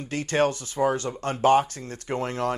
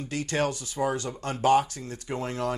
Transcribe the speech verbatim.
details as far as unboxing that's going on